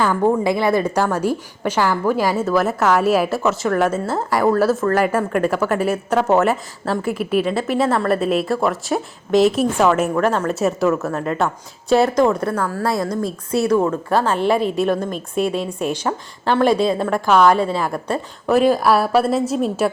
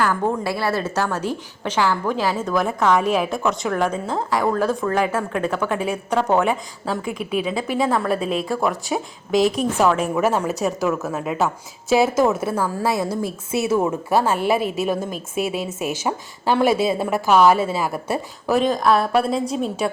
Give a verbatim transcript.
Shampoo ഉണ്ടെങ്കിൽ അത് എടുത്താൽ മതി. ഇപ്പോൾ ഷാമ്പൂ ഞാൻ ഇതുപോലെ കാലിയായിട്ട് കുറച്ചുള്ളതിൽ നിന്ന് ഉള്ളത് ഫുള്ളായിട്ട് നമുക്ക് എടുക്കാം. അപ്പോൾ കണ്ടില്ലേ ഇത്ര പോലെ നമുക്ക് കിട്ടിയിട്ടുണ്ട്. പിന്നെ നമ്മളിതിലേക്ക് കുറച്ച് ബേക്കിംഗ് സോഡയും കൂടെ നമ്മൾ ചേർത്ത് കൊടുക്കുന്നുണ്ട് കേട്ടോ. ചേർത്ത് കൊടുത്തിട്ട് നന്നായി ഒന്ന് മിക്സ് ചെയ്ത് കൊടുക്കുക. നല്ല രീതിയിലൊന്ന് മിക്സ് ചെയ്തതിന് ശേഷം നമ്മളിത് നമ്മുടെ കാല് ഇതിനകത്ത് ഒരു പതിനഞ്ച് മിനിറ്റ്